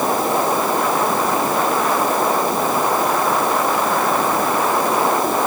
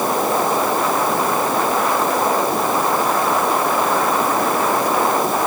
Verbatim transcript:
(no speech)